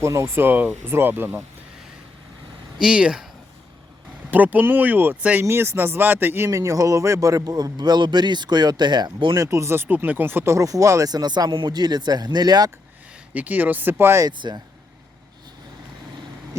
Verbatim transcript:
воно все зроблено. І пропоную цей міст назвати імені голови Белоберізької О Те Ге, бо вони тут з заступником фотографувалися, на самому ділі це гниляк, який розсипається.